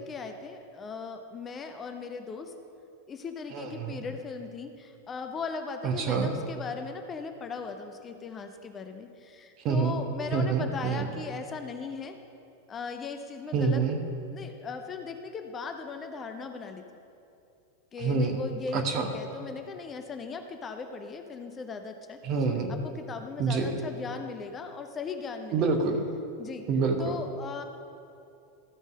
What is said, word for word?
के आए थे अ, मैं और मेरे दोस्त इसी तरीके की पीरियड फ़िल्म थी। अ, वो अलग बात है कि अच्छा। मैंने उसके बारे में ना पहले पढ़ा हुआ था उसके इतिहास के बारे में। हुँ, हुँ। तो मैंने हुँ, उन्हें हुँ, बताया हुँ। कि ऐसा नहीं है अ, ये इस चीज़ में हुँ, गलत हुँ। नहीं अ, फ़िल्म देखने के बाद उन्होंने धारणा बना ली थी कि नहीं वो हुँ, यही अच्छा। ठीक है। तो मैंने कहा नहीं ऐसा नहीं है आप किताबें पढ़िए फ़िल्म से ज़्यादा अच्छा है। आपको हुँ, किताबों में जी। ज़्यादा अच्छा ज्ञान मिलेगा और सही ज्ञान मिलेगा। बिल्कुल, जी, तो बिल्कुल। अ